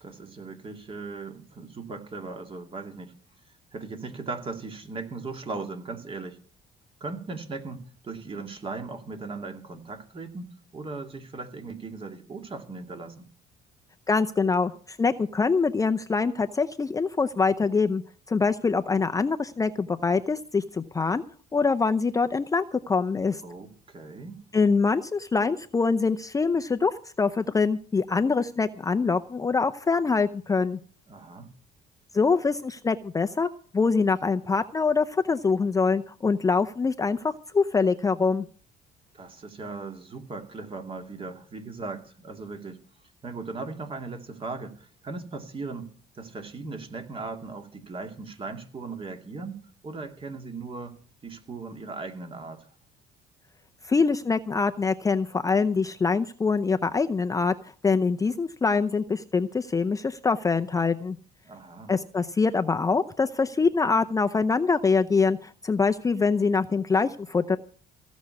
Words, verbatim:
Das ist ja wirklich äh, super clever. Also weiß ich nicht. Hätte ich jetzt nicht gedacht, dass die Schnecken so schlau sind, ganz ehrlich. Könnten denn Schnecken durch ihren Schleim auch miteinander in Kontakt treten oder sich vielleicht irgendwie gegenseitig Botschaften hinterlassen? Ganz genau. Schnecken können mit ihrem Schleim tatsächlich Infos weitergeben. Zum Beispiel, ob eine andere Schnecke bereit ist, sich zu paaren oder wann sie dort entlang gekommen ist. Okay. In manchen Schleimspuren sind chemische Duftstoffe drin, die andere Schnecken anlocken oder auch fernhalten können. Aha. So wissen Schnecken besser, wo sie nach einem Partner oder Futter suchen sollen und laufen nicht einfach zufällig herum. Das ist ja super clever mal wieder. Wie gesagt, also wirklich. Na gut, dann habe ich noch eine letzte Frage. Kann es passieren, dass verschiedene Schneckenarten auf die gleichen Schleimspuren reagieren oder erkennen sie nur die Spuren ihrer eigenen Art? Viele Schneckenarten erkennen vor allem die Schleimspuren ihrer eigenen Art, denn in diesem Schleim sind bestimmte chemische Stoffe enthalten. Aha. Es passiert aber auch, dass verschiedene Arten aufeinander reagieren, zum Beispiel wenn sie nach dem gleichen Futter